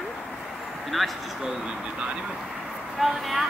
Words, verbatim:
It'd be nice to just roll in with that anyway. Rolling out.